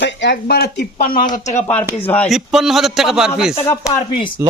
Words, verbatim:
একবারে তিপ্পান্ন হাজার টাকা পার পিস ভাই, তিপ্পান্ন হাজার টাকা পার পিস টাকা পার পিস।